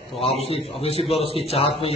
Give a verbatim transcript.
तो आप सिर्फ अवैध द्वारा उसकी चार